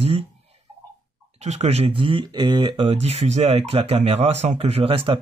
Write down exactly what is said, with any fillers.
dit, tout ce que j'ai dit est euh, diffusé avec la caméra sans que je reste à